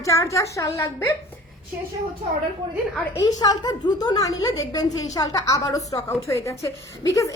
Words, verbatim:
যার যার শাল লাগবে শেষে হচ্ছে অর্ডার করে দিন। আর এই শালটা দ্রুত না নিলে দেখবেন যে এই শালটা আবারও স্টক আউট হয়ে গেছে, বিকজ